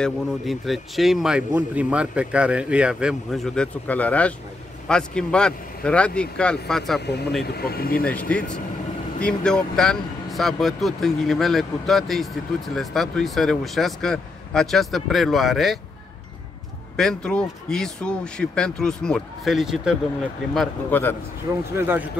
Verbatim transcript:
E unul dintre cei mai buni primari pe care îi avem în județul Călăraș. A schimbat radical fața comunei, după cum bine știți. Timp de opt ani s-a bătut în ghilimele cu toate instituțiile statului să reușească această preluare pentru I S U și pentru S M U R T. Felicitări, domnule primar, încă o dată. Și vă mulțumesc de ajutor.